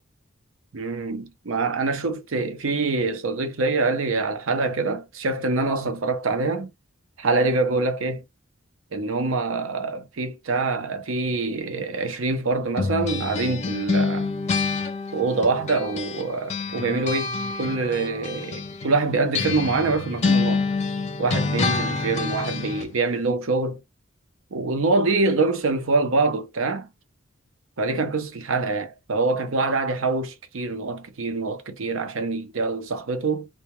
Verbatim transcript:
مم. ما انا شفت في صديق ليا قال لي على الحلقه كده، اكتشفت ان انا اصلا اتفرجت عليها. الحلقه دي بقى بيقول لك ايه، ان هما في بتاع في عشرين فرد مثلا قاعدين في ال- في اوضه واحده، او وبيعملوا ايه، كل كل واحد بيأدي خدمه معينه بياخد مكانه نقط. واحد بينزل الجيم، واحد بي... بيعمل لهم شغل، والنقط دي يقدروا يسلفوها لبعض وبتاع. فدي كانت قصة الحلقة يعني. فهو كان في واحد قاعد يحوش كتير، نقط كتير، نقط كتير عشان يديها لصاحبته.